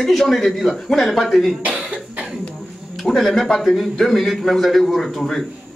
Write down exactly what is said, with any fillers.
Ce que j'en ai dit là, vous n'allez pas tenir. Vous n'allez même pas tenir deux minutes, mais vous allez vous retrouver